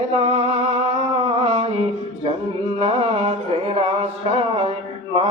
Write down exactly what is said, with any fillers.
জান্নাতের আশায়